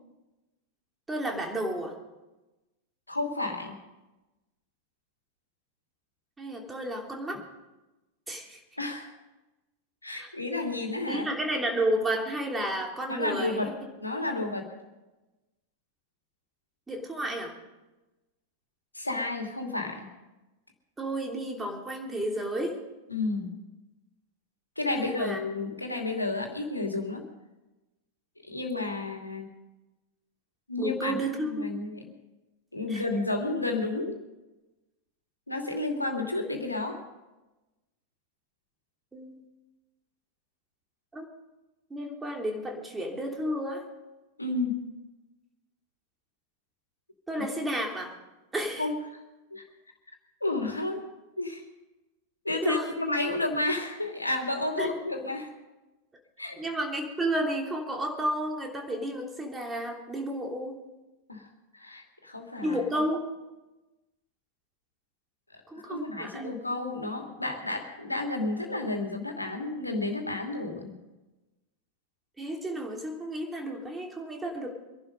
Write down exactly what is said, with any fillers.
Tôi là bạn đồ à? Không phải. Hay là tôi là con mắt? Ý là nhìn á Ý là hả? cái này là đồ vật hay là con Nó là đồ người? vật, nó là đồ vật. Điện thoại à? Sai, không phải. Tôi đi vòng quanh thế giới. Ừ. Cái này bây Nhưng giờ, mà cái này bây giờ á, ít người dùng lắm. Nhưng mà nhưng bồ câu đưa mà thư. mà gần giống, gần đúng. Nó sẽ liên quan một chút đến cái đó. Ơ, liên quan đến vận chuyển đưa thư á? Ừ. Tôi là xe đạp à? Không. Ủa? Đưa thư Nhưng, xe máy cũng được mà. À, và ô tô cũng được mà. nhưng mà ngày xưa thì không có ô tô, người ta phải đi bằng xe đạp, đi bộ. Không Đi bộ phải. câu cũng Không không phải đi phải. bộ câu. Nó bạn đã đã gần, rất là gần giống đáp án, gần đến đáp án rồi. Thế chứ nổi sao không nghĩ ra được ấy, không nghĩ ra được.